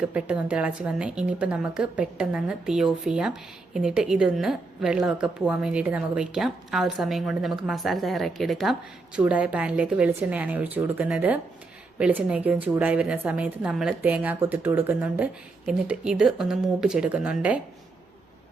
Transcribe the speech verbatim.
പെട്ടെന്ന് തിളച്ച് വന്നേ. ഇനിയിപ്പോൾ നമുക്ക് പെട്ടെന്ന് അങ്ങ് തീ ഓഫ് ചെയ്യാം. എന്നിട്ട് ഇതൊന്ന് വെള്ളമൊക്കെ പോകാൻ വേണ്ടിയിട്ട് നമുക്ക് വയ്ക്കാം. ആ ഒരു സമയം കൊണ്ട് നമുക്ക് മസാല തയ്യാറാക്കി എടുക്കാം. ചൂടായ പാനിലേക്ക് വെളിച്ചെണ്ണയാണ് ഒഴിച്ചു കൊടുക്കുന്നത്. വെളിച്ചെണ്ണയ്ക്ക് ഒന്ന് ചൂടായി വരുന്ന സമയത്ത് നമ്മൾ തേങ്ങ കൊത്തിട്ട് കൊടുക്കുന്നുണ്ട്. എന്നിട്ട് ഇത് ഒന്ന് മൂപ്പിച്ചെടുക്കുന്നുണ്ട്.